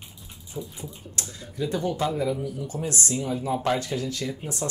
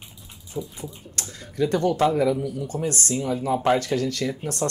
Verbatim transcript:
Queria ter voltado, galera, no comecinho, ali numa parte que a gente entra nessa